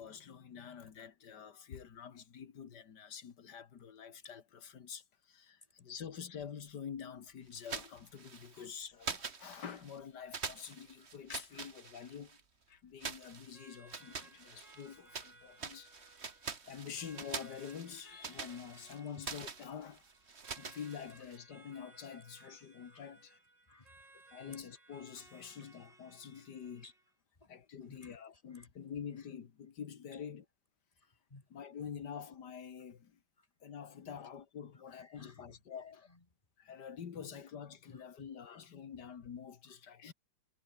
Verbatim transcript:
or slowing down, or that uh, fear runs deeper than a simple habit or lifestyle preference. At the surface level, slowing down feels uh, comfortable because uh, modern life constantly equates speed with value. Being uh, busy is often treated as proof of importance, ambition, or relevance. When uh, someone slows down, you feel like they're stepping outside the social contract. Silence exposes questions that constantly activity uh, conveniently keeps buried. Am I doing enough? Am I enough without output? What happens if I stop? At a deeper psychological level, uh, slowing down removes distraction.